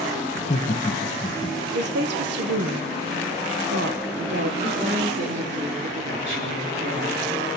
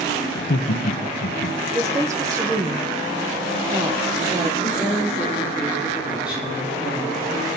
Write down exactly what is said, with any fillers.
The space was serene, calm, like an early winter day with a touch of autumn.